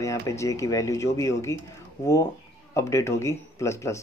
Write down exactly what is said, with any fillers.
यहाँ पे जे की वैल्यू जो भी होगी वो अपडेट होगी प्लस प्लस।